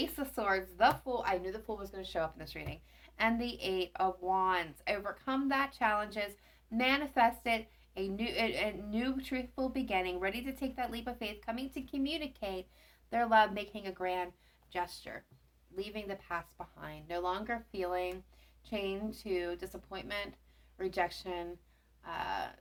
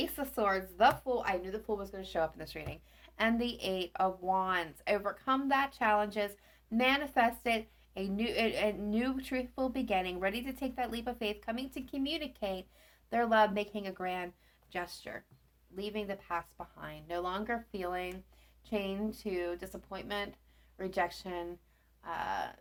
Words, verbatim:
Ace of Swords, the Fool. I knew the Fool was going to show up in this reading. And the Eight of Wands. Overcome that challenges. Manifest it. A new, a, a new truthful beginning. Ready to take that leap of faith. Coming to communicate their love. Making a grand gesture. Leaving the past behind. No longer feeling chained to disappointment, rejection, uh,